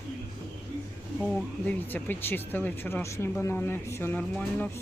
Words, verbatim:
О, дивіться, підчистили вчорашні банани. Все нормально.